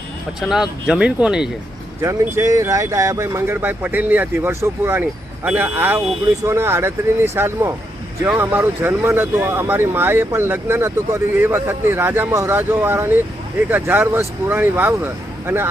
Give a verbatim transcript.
અચ્છા, ના જમીન કોની છે? જમીન છે એ રાય દયાભાઈ મંગળભાઈ પટેલની હતી, વર્ષો પુરાણી. અને આ ઓગણીસો ને આડત્રીસની સાલમાં જ્યાં અમારું જન્મ નહોતું, અમારી માએ પણ લગ્ન નહોતું કર્યું, એ વખતની રાજા મહારાજો વાળાની એક હજાર વર્ષ પુરાણી વાવ અને